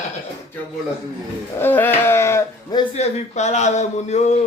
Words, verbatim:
Monsieur vient parler avec mon yo.